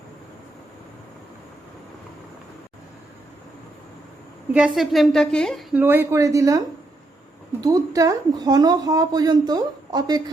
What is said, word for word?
গ্যাসের ফ্লেমটাকে লোয়ে করে দিলাম। দুধটা ঘন হওয়া পর্যন্ত অপেক্ষা